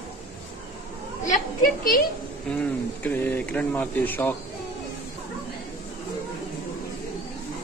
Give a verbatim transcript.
electric key ಹ್ಮ್ current ಮಾಡ್ತೀವಿ shock